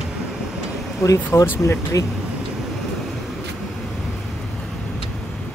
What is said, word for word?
पूरी force military